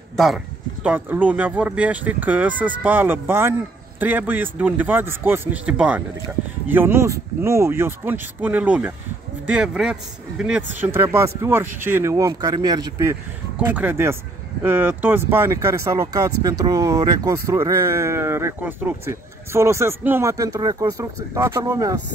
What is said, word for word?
Dar toată lumea vorbește că să spală bani, trebuie de undeva de scos niște bani. Adică eu nu, nu eu spun ce spune lumea. De vreți, veniți și întrebați pe oricine om care merge pe, cum credeți, toți banii care s-au alocați pentru reconstru re, reconstrucție se folosesc numai pentru reconstrucție? Toată lumea